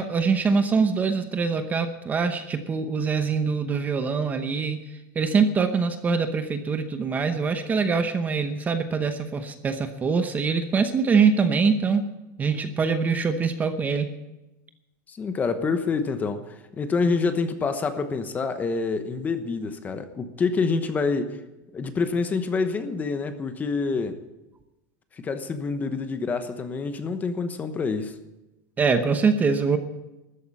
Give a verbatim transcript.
A gente chama só uns dois, os três locais, tu acha? Tipo, o Zezinho do, do violão ali. Ele sempre toca nas coisas da prefeitura e tudo mais. Eu acho que é legal chamar ele, sabe? Pra dar essa força, essa força. E ele conhece muita gente também, então a gente pode abrir o show principal com ele. Sim, cara, perfeito então. Então a gente já tem que passar para pensar é, em bebidas, cara. O que que a gente vai, de preferência a gente vai vender, né? Porque ficar distribuindo bebida de graça também a gente não tem condição para isso. É, com certeza. Eu vou